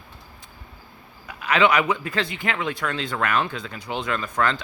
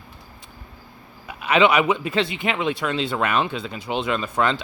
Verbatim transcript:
I don't, I w because you can't really turn these around because the controls are on the front.